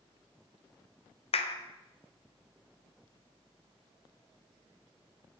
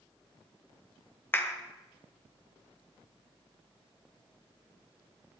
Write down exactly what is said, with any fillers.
(no speech)